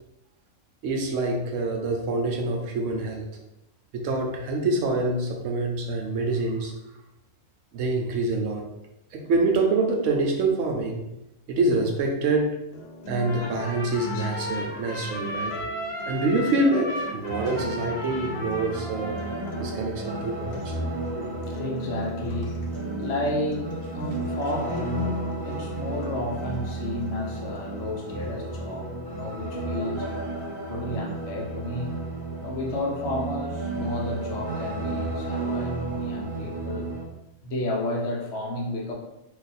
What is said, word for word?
is like uh, the foundation of human health. Without healthy soil, supplements, and medicines, they increase a lot. Like when we talk about the traditional farming, it is respected and the balance is natural, natural, right? And do you feel like modern society ignores uh, this connection too much? Exactly. Like um, farming, it's more often seen as a low status job, you know, which feels totally unfair to me. Uh, Without farmers, no other job can be survived. Young people, they avoid that farming become